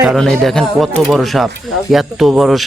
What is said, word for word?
কারণ এই দেখেন কত বড় সাপ, এত বড়